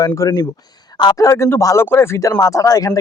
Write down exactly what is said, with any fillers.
Join করে নিব। আপনারা কিন্তু ভালো করে ফিতার মাথাটা এখান থেকে